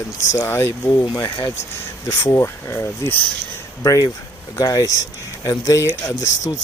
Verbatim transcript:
And uh, I bow my head before uh, these brave guys, and they understood